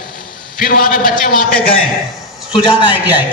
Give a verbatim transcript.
फिर वहां पे बच्चे वहां पे गए, सुजान आइडिया है